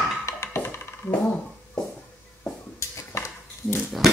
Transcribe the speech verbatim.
오. 내가